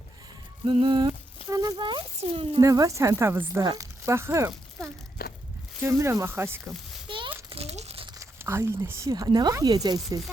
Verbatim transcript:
Nunu. Ana bax Nunu. Nə var çantamızda? Baxım. Bax. Görmürəm axı aşkım. Ay, nə şey. Nə vaxt yeyəcəksiniz?